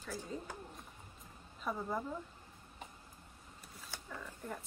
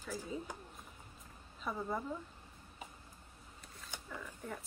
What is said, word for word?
Crazy. Hubba Bubba. Uh, I got